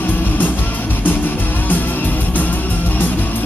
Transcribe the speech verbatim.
(no speech)